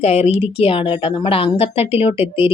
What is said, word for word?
കയറിയിരിക്കുകയാണ് കേട്ടോ. നമ്മുടെ അങ്കത്തട്ടിലോട്ട് എത്തിയിരിക്കുകയാണ്.